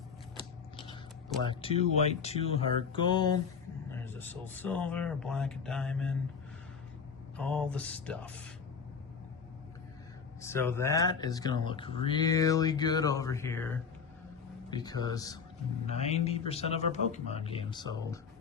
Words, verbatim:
Black two, white two, heart gold. There's a soul silver, a black, a diamond, all the stuff. So that is gonna look really good over here because ninety percent of our Pokemon games sold.